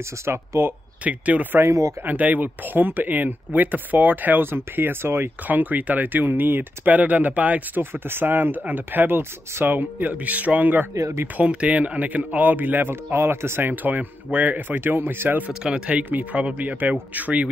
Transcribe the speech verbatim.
to stop. But to do the framework, and they will pump it in with the four thousand P S I concrete that I do need. It's better than the bagged stuff with the sand and the pebbles, so it'll be stronger, it'll be pumped in, and it can all be leveled all at the same time, where if I do it myself it's going to take me probably about three weeks